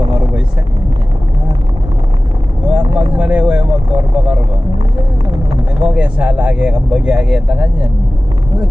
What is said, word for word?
Motor bisa magmaneho yung motor bakar ba? Hindi mo kaya sala kaya kabagya kaya tangan yan.